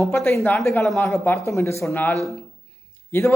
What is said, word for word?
முப்பத்தைந்து ஆண்டு காலமாக பார்த்தோம் என்று சொன்னால் இது